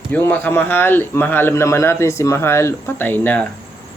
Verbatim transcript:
Yung makamahal, mahal naman natin si mahal, patay na.